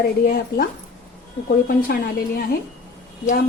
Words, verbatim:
Ready आहे आपला. उकळी पण छान आलेली आहे. या